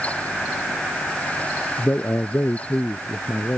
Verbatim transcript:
They are very pleased with my work.